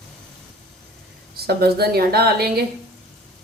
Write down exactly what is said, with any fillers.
सब्ज़ धनिया डालेंगे